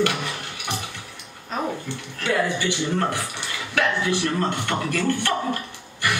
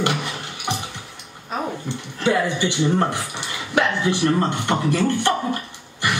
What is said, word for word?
Oh. Baddest bitch in the motherfucker. Baddest bitch in the motherfucking game. Who the fuck?